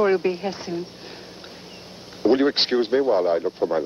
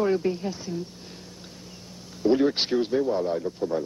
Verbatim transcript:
We'll be here soon. Will you excuse me while I look for my